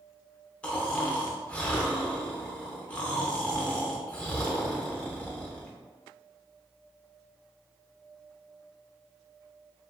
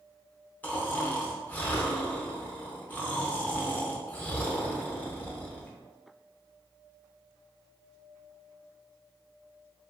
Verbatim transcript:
(no speech)